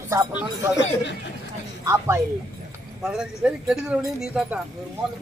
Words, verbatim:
சாப்பிடணும்னு சொல்றேன். ஆப்பா இல்லை பதினஞ்சு பேர் கெடுக்கிறவனே நீ தாத்தா. ஒரு மூணு